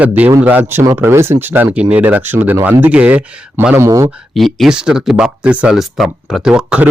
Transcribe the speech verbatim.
దేవుని రాజ్యంలో ప్రవేశించడానికి నేడే రక్షణ దినం. అందుకే మనము ఈ ఈస్టర్కి బాప్తీసాలు ఇస్తాం. ప్రతి ఒక్కరు